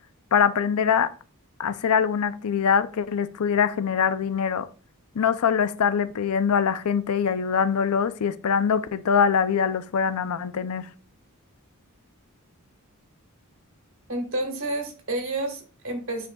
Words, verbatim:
para aprender a hacer alguna actividad que les pudiera generar dinero. No solo estarle pidiendo a la gente y ayudándolos y esperando que toda la vida los fueran a mantener. Entonces ellos empezaron